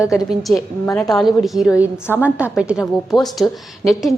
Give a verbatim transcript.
కనిపించే మన టాలీవుడ్ హీరోయిన్ సమంత పెట్టిన ఓ పోస్ట్ నెట్టింట